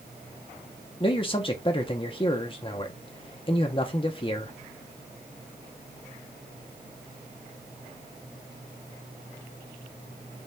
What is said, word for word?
Know your subject better than your hearers know it, and you have nothing to fear.